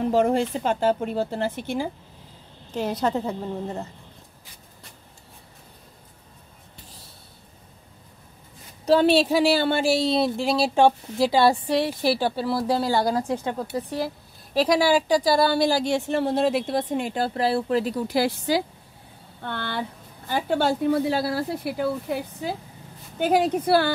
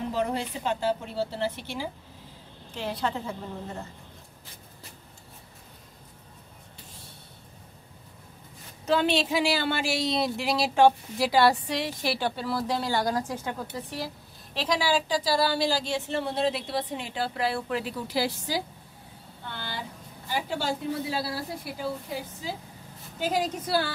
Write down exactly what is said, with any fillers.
বড় হয়েছে, পাতা পরিবর্তন আছে কিনা, তো সাথে থাকবেন বন্ধুরা। তো আমি এখানে আমার এই ড্রিঙের টপ যেটা আছে সেই টপের মধ্যে আমি লাগানোর চেষ্টা করতেছি। এখানে আর একটা চারা আমি লাগিয়েছিলাম বন্ধুরা, দেখতে পাচ্ছেন এটাও প্রায় উপরের দিকে উঠে আসছে, আর আরেকটা বালতির মধ্যে লাগানো আছে সেটাও উঠে আসছে। তো এখানে কিছু